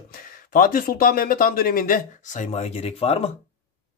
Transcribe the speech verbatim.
Fatih Sultan Mehmet Han döneminde saymaya gerek var mı?